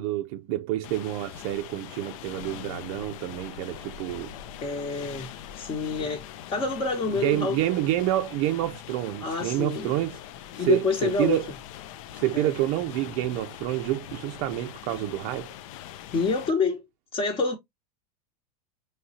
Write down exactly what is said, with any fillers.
que depois teve uma série contínua que teve a do Dragão também, que era tipo... É... Sim, é... Casa do Dragão mesmo. Game, game, game, of, game of Thrones. Ah, Game sim. of Thrones. E cê, depois você vê Você pira que eu não vi Game of Thrones justamente por causa do hype? E eu também. Saía todo...